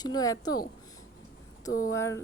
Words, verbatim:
ছিল এত, তো আর